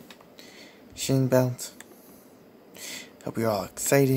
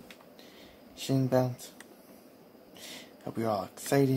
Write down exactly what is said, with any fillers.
Shin bounce. Hope you're all excited.